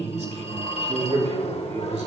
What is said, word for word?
He is capable.